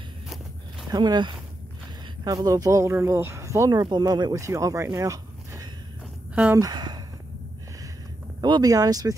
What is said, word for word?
I'm gonna have a little vulnerable, vulnerable moment with you all right now. Um, I will be honest with